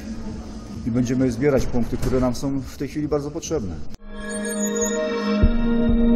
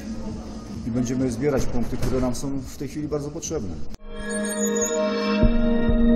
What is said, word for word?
i będziemy zbierać punkty, które nam są w tej chwili bardzo potrzebne.